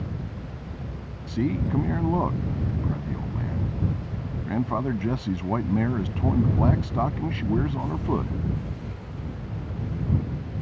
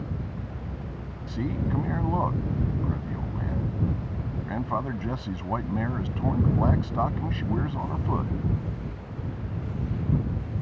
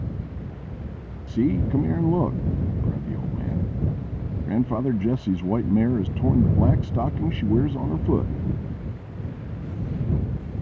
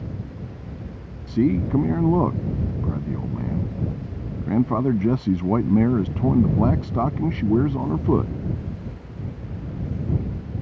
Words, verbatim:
"See, come here and look," cried the old man. "Grandfather Jesse's white mare has torn the black stocking she wears on her foot."